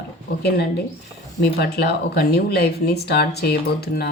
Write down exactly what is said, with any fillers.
ఓకేనండి, మీ పట్ల ఒక న్యూ లైఫ్ని స్టార్ట్ చేయబోతున్నారు.